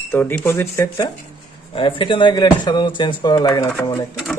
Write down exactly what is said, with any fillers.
তো ডিপোজিট সেটটা ফেটে না গেলে এটা সাধারণত চেঞ্জ করা লাগে না তেমন একটা।